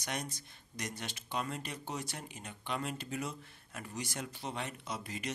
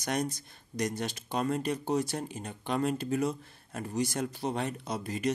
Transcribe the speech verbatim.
science, then just comment your question in a comment below and we shall provide a video